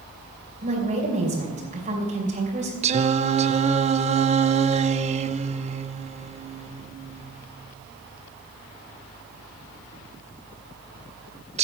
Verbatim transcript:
My great amazement, I found the cantankerous time.